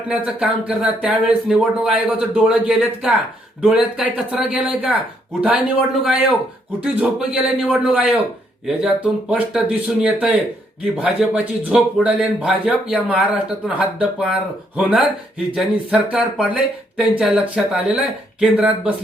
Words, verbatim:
काम करतात त्यावेळेस निवडणूक आयोगाचं डोळं गेलेत का? डोळ्यात काय कचरा गेलाय का? कुठं आहे निवडणूक आयोग? कुठे झोप गेलाय निवडणूक आयोग? याच्यातून स्पष्ट दिसून येत आहे की भाजपाची झोप उडाली आणि भाजप या महाराष्ट्रातून हद्दपार होणार ही ज्यांनी सरकार पाडले त्यांच्या लक्षात आलेलं आहे. केंद्रात बसले